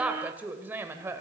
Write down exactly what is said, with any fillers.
Acqua, bisogna mangiare.